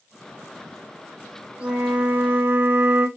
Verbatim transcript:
(no speech)